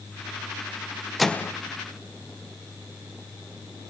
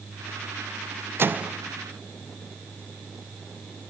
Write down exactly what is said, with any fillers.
(no speech)